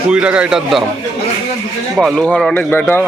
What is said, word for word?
কুড়ি টাকা এটার দাম। বা লোহার অনেক ব্যাটার।